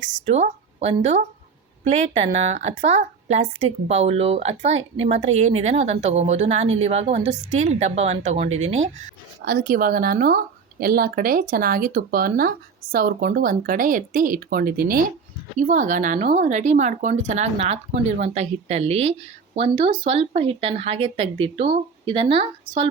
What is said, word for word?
Next ಒಂದು ಪ್ಲೇಟನ್ನು ಅಥವಾ plastic bowl ಅಥವಾ ನಿಮ್ಮ ಹತ್ರ ಏನಿದೆನೋ ಅದನ್ನು ತೊಗೊಬೋದು. ನಾನಿಲ್ಲಿ ಇವಾಗ ಒಂದು ಸ್ಟೀಲ್ ಡಬ್ಬವನ್ನು ತೊಗೊಂಡಿದ್ದೀನಿ. ಅದಕ್ಕೆ ಇವಾಗ ನಾನು ಎಲ್ಲ ಕಡೆ ಚೆನ್ನಾಗಿ ತುಪ್ಪವನ್ನು ಸವರ್ಕೊಂಡು ಒಂದು ಕಡೆ ಎತ್ತಿ ಇಟ್ಕೊಂಡಿದ್ದೀನಿ. ಇವಾಗ ನಾನು ರೆಡಿ ಮಾಡ್ಕೊಂಡು ಚೆನ್ನಾಗಿ ನಾದ್ಕೊಂಡಿರುವಂಥ ಹಿಟ್ಟಲ್ಲಿ ಒಂದು ಸ್ವಲ್ಪ ಹಿಟ್ಟನ್ನು ಹಾಗೆ ತೆಗೆದಿಟ್ಟು ಇದನ್ನು ಸ್ವಲ್ಪ